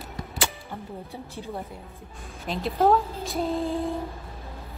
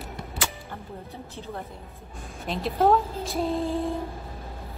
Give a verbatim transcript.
안 보여. 좀 뒤로 가세요. Thank you for watching.